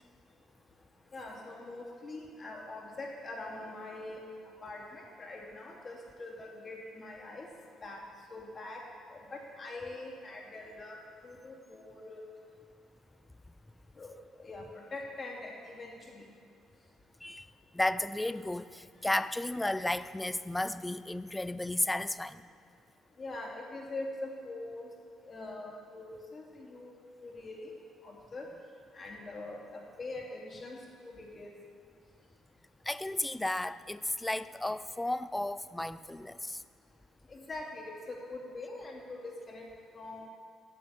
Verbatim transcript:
Yeah, so mostly uh, object around my apartment right now, just to the get my eyes back. So back, but I had a love to more, pro- yeah, protect and eventually. That's a great goal. Capturing a likeness must be incredibly satisfying. Yeah, it is. It's a force uh, forces you to really observe and uh, the pay attentions to details. I can see that it's like a form of mindfulness. Exactly, it's a good way and to disconnect from